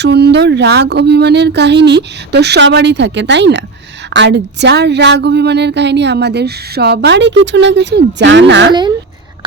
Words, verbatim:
সুন্দর রাগ অভিমানের কাহিনী তো সবারই থাকে, তাই না? আর যার রাগ অভিমানের কাহিনী আমাদের সবারই কিছু না কিছু জানা।